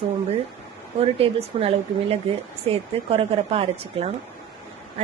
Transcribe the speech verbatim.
சோம்பு, ஒரு table spoon அளவுக்கு மிளகு சேர்த்து கொர கொரப்பாக அரைச்சிக்கலாம்.